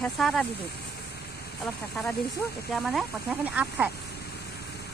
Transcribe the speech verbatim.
ফেঁচা এটা দি দিওঁ অলপ ফেঁচা এটা দি দিছোঁ তেতিয়া মানে কঠীয়াখিনি আপ খায়